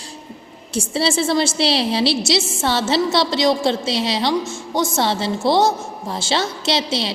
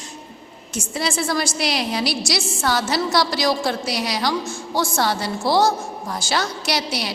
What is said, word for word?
किस तरह से समझते हैं, यानी जिस साधन का प्रयोग करते हैं हम उस साधन को भाषा कहते हैं।